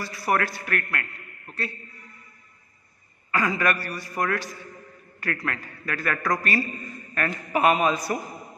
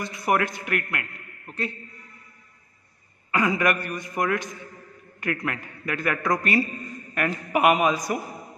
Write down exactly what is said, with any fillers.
used for its treatment. Okay, drugs used for its treatment, that is atropine and palm also.